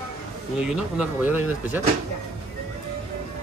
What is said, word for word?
¿Una, una hawaiana y una especial?